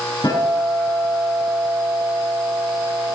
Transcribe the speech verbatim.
(no speech)